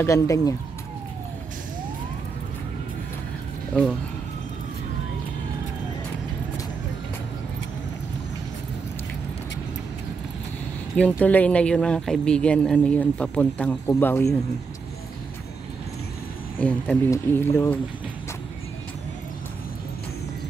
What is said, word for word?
Gandanya. Oh. Yung tulay na yun mga kaibigan, ano yun, papuntang Cubao yun. Ayan, tabing ilog.